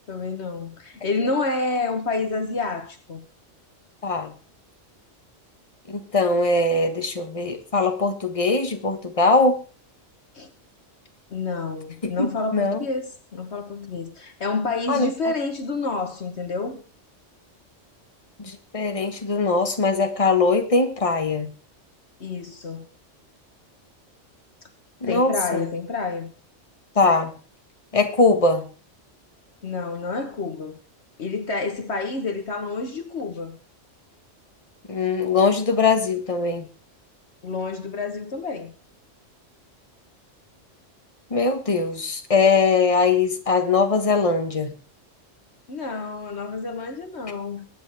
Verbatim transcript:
Também não. Ele não é um país asiático. Tá. Então, é, deixa eu ver. Fala português de Portugal? Não, não fala Não. português. Não fala português. É um país Olha só, diferente do nosso, entendeu? diferente do nosso, mas é calor e tem praia. Isso. Tem praia, Nossa, tem praia. tá. É Cuba. Não, não é Cuba. Ele tá, esse país, ele tá longe de Cuba. Hum, longe do Brasil também. Longe do Brasil também. Meu Deus. É a, Is- a Nova Zelândia. Não, a Nova Zelândia não.